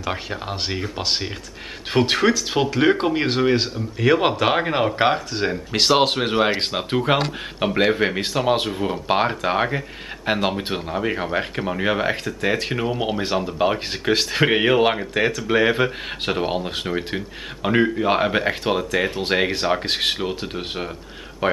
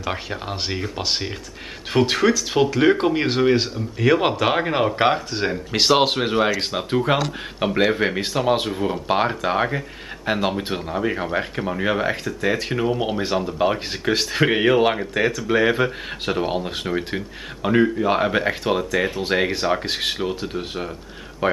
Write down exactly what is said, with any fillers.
dagje aan zee gepasseerd. Het voelt goed, het voelt leuk om hier zo eens heel wat dagen aan elkaar te zijn. Meestal als wij zo ergens naartoe gaan, dan blijven wij meestal maar zo voor een paar dagen. En dan moeten we daarna weer gaan werken. Maar nu hebben we echt de tijd genomen om eens aan de Belgische kust voor een heel lange tijd te blijven. Zouden we anders nooit doen. Maar nu ja, hebben we echt wel de tijd. Onze eigen zaak is gesloten. Dus uh,